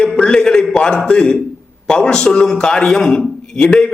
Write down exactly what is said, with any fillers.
பிள்ளைகளை பார்த்து பவுல் சொல்லும் காரியம் இடைவெளி